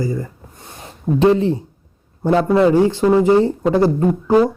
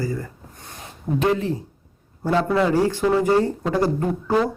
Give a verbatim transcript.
হয়ে যাবে ডেলি, মানে আপনারা রিস্ক অনুযায়ী ওটাকে দুটো